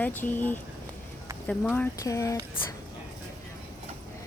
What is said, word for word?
veggie, the market.